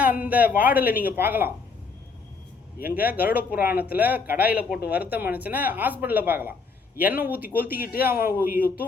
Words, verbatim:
அந்த வார்டில் நீங்கள் பார்க்கலாம். எங்கள் கருட புராணத்தில் கடாயில் போட்டு வறுத்த மனுஷனை ஹாஸ்பிட்டலில் பார்க்கலாம். எண்ணெய் ஊற்றி கொளுத்திக்கிட்டு அவன்